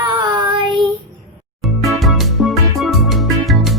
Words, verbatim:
Bye.